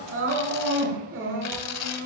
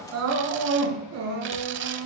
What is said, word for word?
Oh.